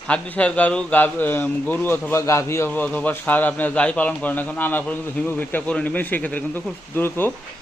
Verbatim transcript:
হাড্ডিসার গরু গরু অথবা গাভী অথবা সার আপনি যাই পালন করেন এখন আনার পরে কিন্তু হিমোভিটটা করে নেবেন, সেক্ষেত্রে কিন্তু খুব দ্রুত